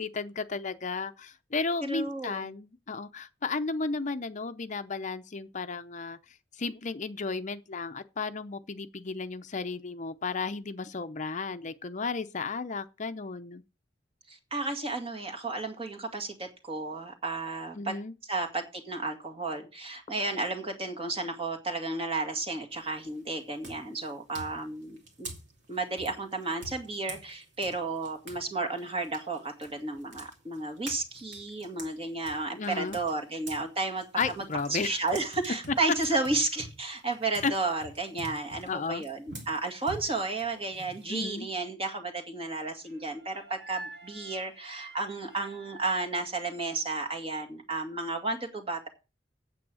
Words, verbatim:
Litan ka talaga. Pero True. minsan oo, paano mo naman ano, binabalanse yung parang, ah, simpleng enjoyment lang at paano mo pinipigilan yung sarili mo para hindi masobrahan? Like kunwari sa alak, gano'n. Ah, kasi ano, eh, ako alam ko yung kapasidad ko, ah, 'pag Mhm. sa pag-take ng alcohol. Ngayon alam ko din kung saan ako talagang nalalasing at tsaka hindi, ganyan. So, um, m madali akong tamaan sa beer, pero mas more on hard ako katulad ng mga mga whiskey, yung mga ganyan, mga Uh-huh. emperador, ganyan. Huwag tayong Ay, magpaka grabe. magpakasosyal. Tayo diyan sa whiskey, emperador, ganyan. Ano pa ba Oo. yun? Ah, Alfonso, yung mga ganyan, gin, Mhm. yan. Hindi ako madaling nalalasing diyan. Pero pagka beer, ang ang, ah, nasa lamesa, ayan, um, mga one to two bottle